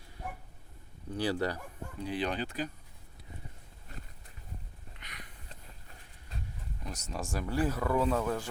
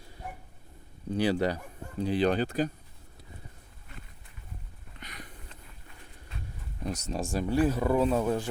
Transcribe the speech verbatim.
ніде ні ягідки. Ось на землі грона лежать.